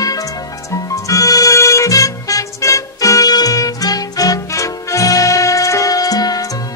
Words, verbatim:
(no speech)